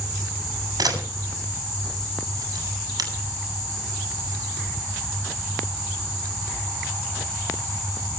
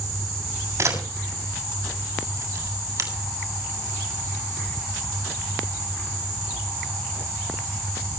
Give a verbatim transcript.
(no speech)